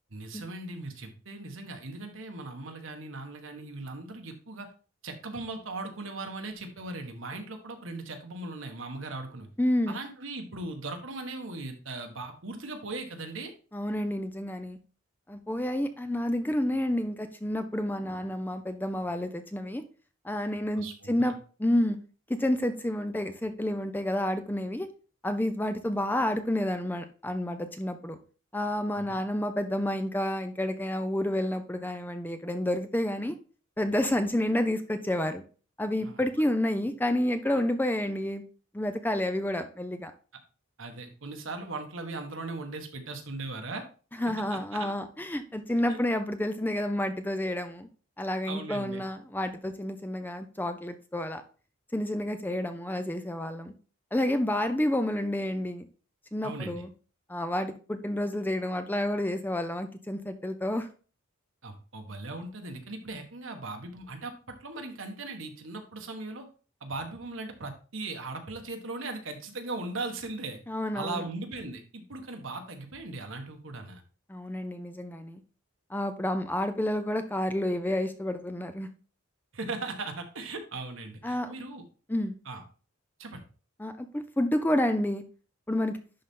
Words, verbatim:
నిజమండి. మీరు చెప్తే నిజంగా. ఎందుకంటే మన అమ్మలు గాని, నాన్నలు గాని వీళ్ళందరూ ఎక్కువగా చెక్క బొమ్మలతో ఆడుకునేవారం అనే చెప్పేవారండి. మా ఇంట్లో కూడా ఒక రెండు చెక్క బొమ్మలున్నాయి. మా అమ్మగారు ఆడుకునేవి. హ్మ్. అలాంటివి ఇప్పుడు దొరకడం అనేవి ఆహ్, బా పూర్తిగా పోయాయి కదండీ! అవునండి. నిజంగానే. ఆహ్, పోయాయి. ఆహ్, నా దగ్గరున్నాయండి ఇంకా చిన్నప్పుడు మా నాన్నమ్మ, పెద్దమ్మ వాళ్ళు తెచ్చినవి. ఆహ్, నేను ఓహ్! చిన్న సూపర్. హ్మ్. Kitchen sets ఇవుంటాయి. సెట్టులివుంటాయి గదా! ఆడుకునేవి. అవి వాటితో బా ఆడుకునేదనమా అనమాట చిన్నప్పుడు. ఆహ్, మా నానమ్మ, పెద్దమ్మ ఇంకా ఎక్కడికైనా ఊరు వెళ్ళినప్పుడు కానివ్వండి, ఎక్కడైనా దొరికితే గాని పెద్ద సంచి నిండా తీసుకొచ్చేవారు. అవి ఇప్పటికి ఆ! ఉన్నాయి. కానీ ఎక్కడో ఉండిపోయాయండి. వెతకాలి అవి గూడా మెల్లిగా. అ అదే. కొన్ని సార్లు వంటలవి అందులోనే వండేసి పెట్టేస్తుండేవారా? ఆ! చిన్నప్పుడే అప్పుడు తెలిసిందే గదా! మట్టితో జేయడము. అలాగా ఇంట్లో అవునండి. ఉన్న వాటితో చిన్న చిన్నగా చాక్లెట్స్‌తో అలా చిన్న చిన్నగా చేయడము అలా చేసేవాళ్ళం. అలాగే బార్బీ బొమ్మలుండేయండి చిన్నప్పుడు. అవునండి. ఆహ్, వాటికి పుట్టినరోజులు జేయడం అట్లా గూడా చేసేవాళ్ళం ఆ కిచెన్ సెట్టులతో. అబ్బా! భలే ఉంటదండి. కానీ ఇప్పుడు ఏకంగా బార్బీ బొమ్మ అంటే అప్పట్లో మరి ఇంక అంతేనండి. చిన్నప్పుడు సమయంలో ఆ బార్బీ బొమ్మలంటే ప్రతి ఆడపిల్ల చేతిలోనే అది ఖచ్చితంగా ఉండాల్సిందే. అలా అవునవును. ఉండిపోయింది. ఇప్పుడు కానీ బా తగ్గిపోయాయండి అలాంటివి కూడాన. అవునండి. నిజంగానే. ఆ! ఇప్పుడు అమ్ ఆడపిల్లలు కూడా కార్లు ఇవే ఇష్టపడుతున్నారు. అవునండి. ఆ! మీరు హ్మ్. ఆ! చెప్పండి. ఆ! ఇప్పుడు ఫుడ్ కూడా అండి. ఇప్పుడు మనకి